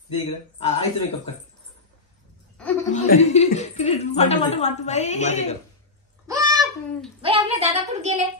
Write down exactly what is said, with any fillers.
देख आई तो मेकअप कर फटाफट मारतो भाई भाई आपले दादा कुठे गेले